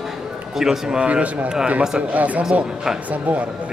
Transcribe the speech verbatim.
広島、広島、あ、まさ、あ、三本、はい、三本あるんだ。